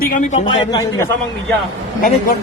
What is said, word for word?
Hindi kami papayag na hindi kasamang media.